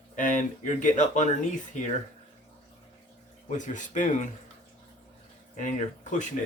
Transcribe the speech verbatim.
and you're getting up underneath here with your spoon, and then you're pushing it